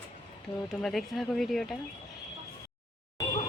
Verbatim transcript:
তো তোমরা দেখতে থাকো ভিডিওটা।